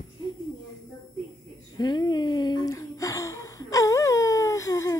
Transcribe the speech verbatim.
Taking in the big picture. Mm.